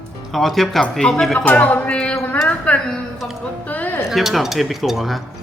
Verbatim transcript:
เอาเทียบกับไอ้อีเบโกะคุณแม่เป็นสปาเกตตี้เทียบกับเอเบโกะคะ